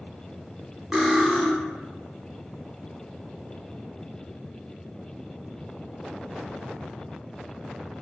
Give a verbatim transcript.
(no speech)